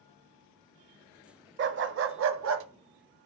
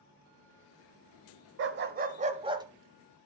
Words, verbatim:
(no speech)